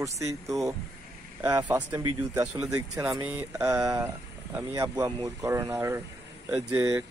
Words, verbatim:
করছি। তো first time ভিডিওতে আসলে দেখছেন আমি আমি আব্বু আম্মুর করোনার যে